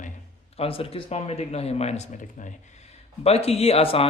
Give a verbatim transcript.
है, आंसर किस फॉर्म में लिखना है, माइनस में लिखना है। बाकी ये आसान